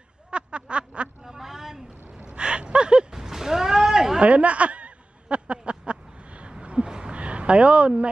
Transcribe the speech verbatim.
Naman. Ayan na. Ayun.